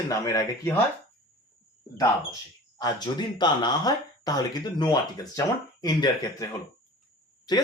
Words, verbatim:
নামের আগে কি হয়, দা বসে। আর যদি তা না হয় তাহলে কিন্তু নো আর্টিকেলস, যেমন ইন্ডিয়ার ক্ষেত্রে হলো।